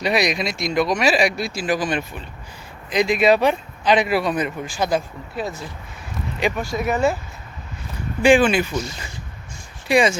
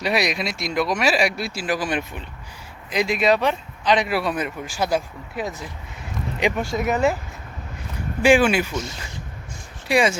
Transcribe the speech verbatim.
দেখা এখানে তিন রকমের এক দুই তিন রকমের ফুল, এইদিকে আবার আরেক রকমের ফুল সাদা ফুল, ঠিক আছে। এ পাশে গেলে বেগুনি ফুল, ঠিক আছে।